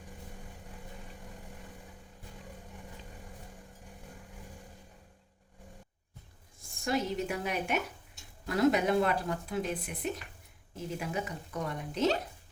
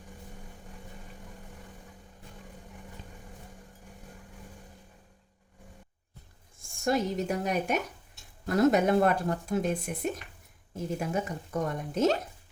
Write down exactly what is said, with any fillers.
So ఈ విధంగా అయితే మనం బెల్లం వాటర్ మొత్తం వేసేసి ఈ విధంగా కలుపుకోవాలండి.